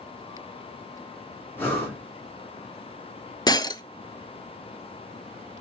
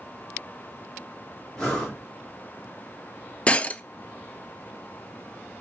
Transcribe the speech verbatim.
(no speech)